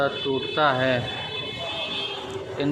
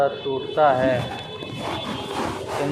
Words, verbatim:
टूटता है।